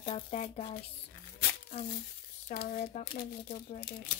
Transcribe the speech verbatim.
about that, guys. I'm sorry about my little brother.